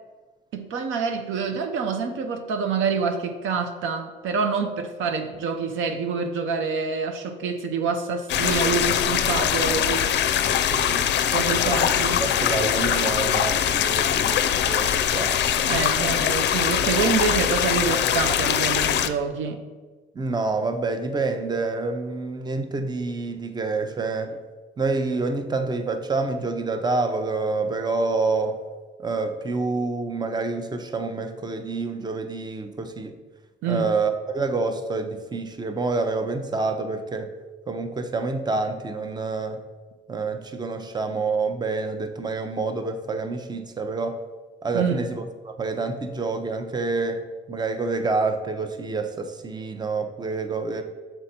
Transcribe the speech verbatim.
E poi magari più- noi abbiamo sempre portato magari qualche carta, però non per fare giochi seri, tipo per giocare a sciocchezze tipo assassino, quelli che si fate, cose semplici. Eh, eh, sì, perché voi invece cosa vi portate nei giochi? No, vabbè, dipende, mm, niente di, di che, cioè, noi ogni tanto li facciamo i giochi da tavolo, però eh, più magari se usciamo un mercoledì, un giovedì, così. Eh, Mm. per agosto è difficile, ma ora avevo pensato perché comunque siamo in tanti, non eh, ci conosciamo bene, ho detto magari è un modo per fare amicizia, però alla fine si Mm. possono fare tanti giochi, anche magari con le carte così, assassino, oppure le cose.